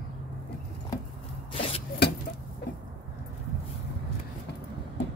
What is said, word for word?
(no speech)